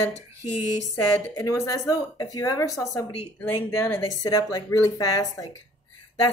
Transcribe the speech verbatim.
And he said, and it was as though if you ever saw somebody laying down and they sit up like really fast, like